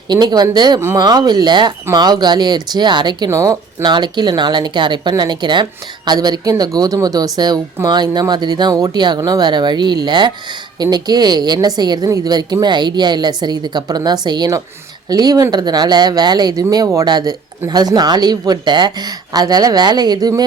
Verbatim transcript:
இன்றைக்கி வந்து மாவு இல்லை, மாவு காலி ஆயிடுச்சு, அரைக்கணும். நாளைக்கு இல்லை நாளன்னைக்கு அரைப்பேன்னு நினைக்கிறேன். அது வரைக்கும் இந்த கோதுமை தோசை, உப்புமா இந்த மாதிரி தான் ஓட்டி ஆகணும், வேறு வழி இல்லை. இன்றைக்கி என்ன செய்யறதுன்னு இது வரைக்குமே ஐடியா இல்லை. சரி, இதுக்கப்புறம் தான் செய்யணும். லீவுன்றதுனால வேலை எதுவுமே ஓடாது. அது நான் லீவ் போட்டேன், அதனால் வேலை எதுவுமே